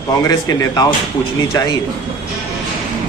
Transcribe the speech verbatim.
कांग्रेस के नेताओं से पूछनी चाहिए।